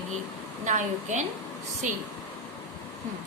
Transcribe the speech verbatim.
Now you can see. Hmm.